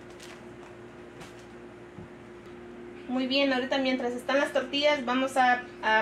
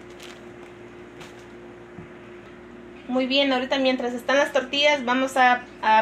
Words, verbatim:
Muy bien, ahorita mientras están las tortillas vamos a, a